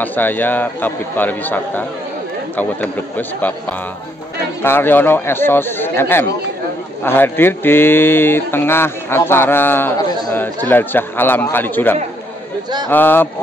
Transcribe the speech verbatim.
Saya Kabid Pariwisata Kabupaten Brebes, Bapak Karyono Esos M M, hadir di tengah acara uh, jelajah alam Kali Jurang. Uh,